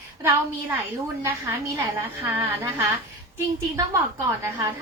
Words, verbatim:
เรามีหลายรุ่นนะคะมีหลายราคานะคะจริงๆต้องบอกก่อนนะคะ